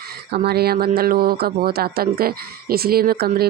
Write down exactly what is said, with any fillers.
हमारे यहाँ बंदर लोगों का बहुत आतंक है, इसलिए मैं कमरे